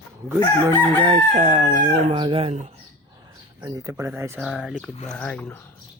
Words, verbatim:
Good morning guys, ah, ngayong umaga no. Andito pala tayo sa likod bahay no.